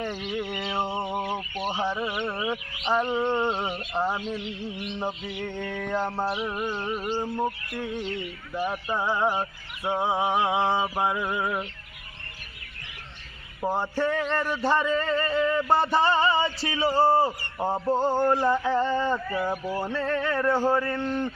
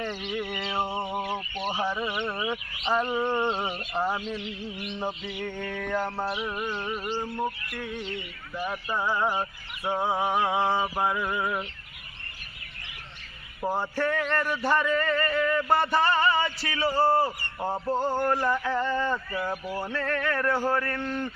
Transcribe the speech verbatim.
উপহার আল আমিন নবী আমার মুক্তি দাতা সবার পথের ধারে বাধা ছিল অবলা এক বনের হরিণ